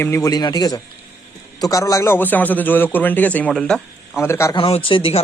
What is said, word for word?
এমনি বলি না, ঠিক আছে। তো কারো লাগলে অবশ্যই আমার সাথে যোগাযোগ করবেন, ঠিক আছে। এই মডেলটা আমাদের কারখানা হচ্ছে দীঘা